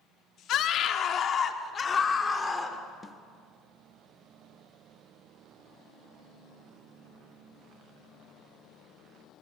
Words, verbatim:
(no speech)